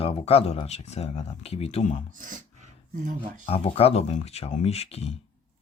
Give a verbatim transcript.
To awokado raczej, co ja gadam? Kiwi tu mam. No właśnie. Awokado bym chciał, miśki.